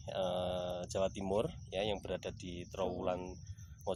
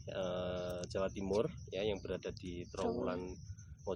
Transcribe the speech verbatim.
uh, Jawa Timur ya, yang berada di Trowulan